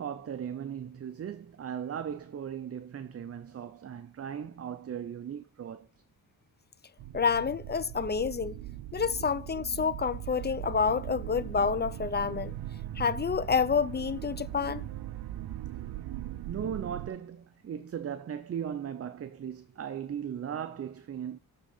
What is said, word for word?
of the ramen enthusiast. I love exploring different ramen shops and trying out their unique broths. Ramen is amazing. There is something so comforting about a good bowl of ramen. Have you ever been to Japan? No, not it. It's definitely on my bucket list. I would love to experience